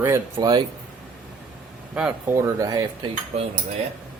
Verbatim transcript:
red flake, about a quarter to a half teaspoon of that.